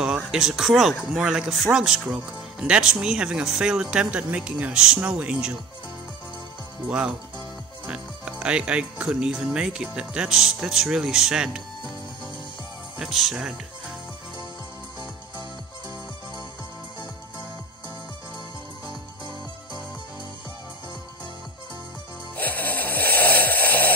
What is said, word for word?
is a croak, more like a frog's croak. And that's me having a failed attempt at making a snow angel. Wow. I, I, I couldn't even make it. That, that's, that's really sad. That's sad.